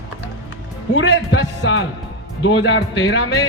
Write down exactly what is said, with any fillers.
पूरे दस साल दो हज़ार तेरह में